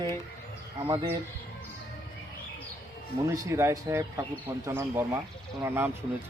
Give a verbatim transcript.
আমাদের মনীষী রায় সাহেব ঠাকুর পঞ্চানন বর্মা, ওনার নাম শুনেছি।